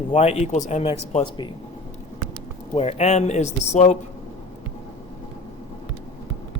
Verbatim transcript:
y equals mx plus b, where m is the slope